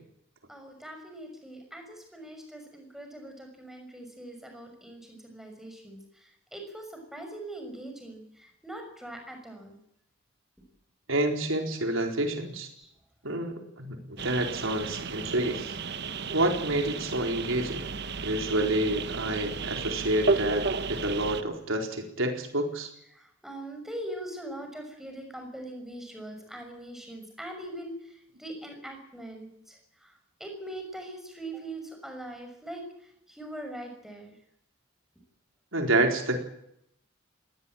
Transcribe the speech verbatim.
Oh, definitely. I just finished this incredible documentary series about ancient civilizations. It was surprisingly engaging, not dry at all. Ancient civilizations. Hmm, that sounds intriguing. What made it so engaging? Usually, I associate that with a lot of dusty textbooks. Um, they used a lot of really compelling visuals, animations, and even reenactments. It made the history feel so alive, like you were right there. And that's the